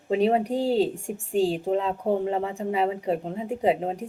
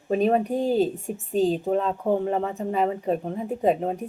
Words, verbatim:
วันนี้วันที่สิบสี่ตุลาคมเรามาทำนายวันเกิดของท่านที่เกิดในวันที่